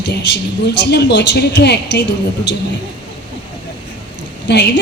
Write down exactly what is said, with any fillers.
আসেনি। বলছিলাম বছরে তো একটাই দুর্গাপুজো হয়, তাই না?